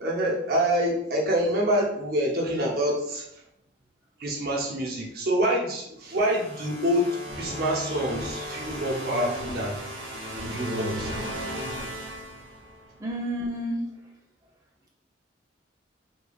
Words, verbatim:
Uh, I I can remember we were talking about Christmas music. So why d- why do old Christmas songs feel more powerful than new ones? Mm,